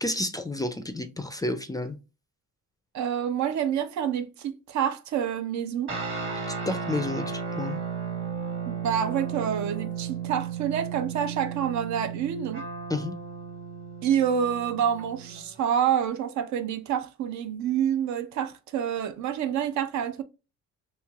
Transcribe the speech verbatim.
Qu'est-ce qui se trouve dans ton pique-nique parfait au final? Heu, moi j'aime bien faire des petites tartes, heu, maison. Petite tarte maison, explique-moi. Bah, en fait, heu, des petites tartelettes comme ça, chacun en en a une Mmh mh. et heu, bah, on mange ça, heu, genre ça peut être des tartes aux légumes, heu, tartes, heu moi j'aime bien les tartes à la to